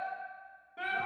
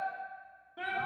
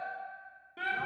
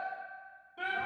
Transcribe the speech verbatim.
(no speech)